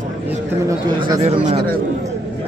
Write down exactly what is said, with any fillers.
yetti minut yo'lga berilmayapti.